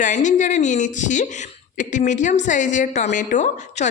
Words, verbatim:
Grinding জারে নিয়ে নিচ্ছি একটি মিডিয়াম সাইজের টমেটো।